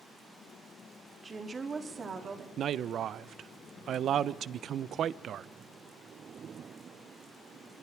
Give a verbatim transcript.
Ginger was saddled. Night arrived. I allowed it to become quite dark.